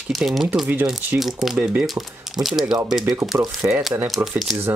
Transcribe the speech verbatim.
Aqui tem muito vídeo antigo com o Bebeco, muito legal, o Bebeco profeta, né, profetizando